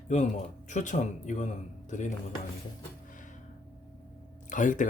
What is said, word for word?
이거는 뭐 추천 이거는 드리는 건 아니고 가격대가